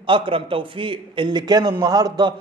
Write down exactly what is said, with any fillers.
أكرم توفيق اللي كان النهاردة